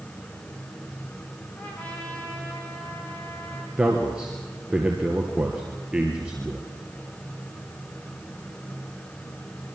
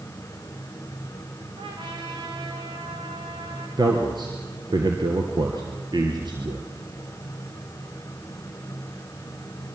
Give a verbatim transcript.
Doubtless, they had Delaquest ages ago.